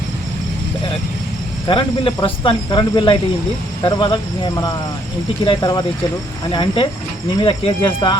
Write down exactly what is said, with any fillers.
current bill ప్రస్తుతానికి current bill అయితే అయింది, తర్వాత మన ఇంటి కిరాయి తర్వాత ఇచ్చారు అని అంటే నీ మీద కేసు చేస్తా